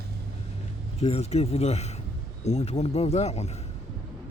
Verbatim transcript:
Okay, let's go for the orange one above that one.